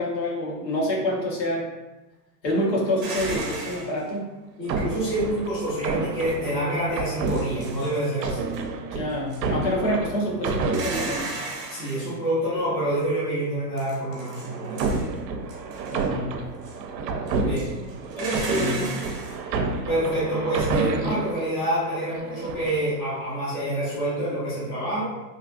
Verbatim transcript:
algo, no sé cuánto sea, es muy costoso el aparato. Incluso si es muy costoso, yo no te, te dan gratis la sintonía, no debe ser así. Ya, aunque no fuera costoso, pues sí. Si es un producto no, pero digo yo que yo tengo que dar por más. Bien. Perfecto, pues en realidad me alegra mucho que aún así haya resuelto en lo que es el trabajo.